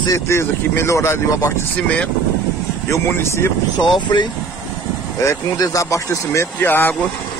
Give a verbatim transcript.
Certeza que melhoraria o abastecimento e o município sofre é, com o desabastecimento de água